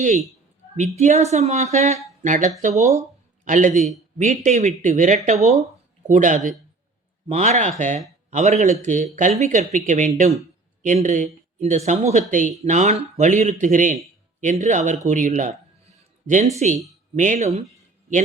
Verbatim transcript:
வித்தியாசமாக நடத்தவோ அல்லது வீட்டை விட்டு விரட்டவோ கூடாது. மாறாக அவர்களுக்கு கல்வி கற்பிக்க வேண்டும் என்று இந்த சமூகத்தை நான் வலியுறுத்துகிறேன் என்று அவர் கூறியுள்ளார். ஜென்சி மேலும்